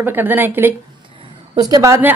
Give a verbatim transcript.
पर कर देना है क्लिक। उसके बाद में